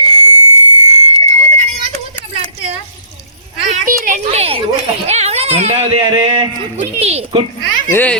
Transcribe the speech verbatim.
ரெண்டாவது யாரு? குட்டி.